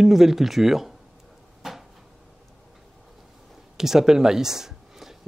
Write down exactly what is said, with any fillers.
une nouvelle culture qui s'appelle maïs.